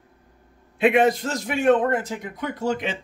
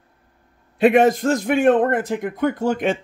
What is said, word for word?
Hey guys, for this video we're going to take a quick look at